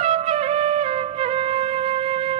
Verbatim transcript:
(no speech)